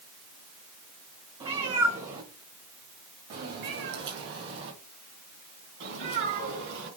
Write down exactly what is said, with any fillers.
(no speech)